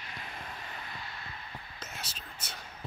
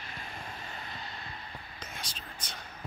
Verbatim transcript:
Bastards.